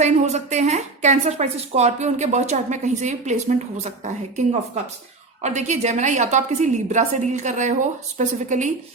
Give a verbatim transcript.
Sign हो सकते हैं, कैंसर, स्पाइसिस, स्कॉर्पियो, उनके बर्थ चार्ट में कहीं से भी प्लेसमेंट हो सकता है। King of cups. और देखिए जेमिनी, या तो आप किसी लिब्रा से डील कर रहे हो स्पेसिफिकली,